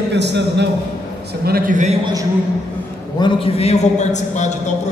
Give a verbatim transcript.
pensando, não, semana que vem eu ajudo, o ano que vem eu vou participar de tal projeto.